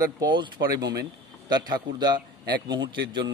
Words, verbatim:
paused for a moment, তার ঠাকুরদা এক মুহূর্তের জন্য